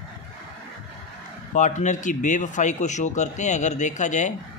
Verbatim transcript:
Partner की बेवफाई को शो करते हैं। अगर देखा जाए